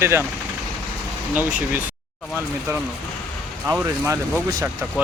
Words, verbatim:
द्या ना नऊशे वीस माल मित्रांनो ॲव्हरेज माल आहे बघू शकता.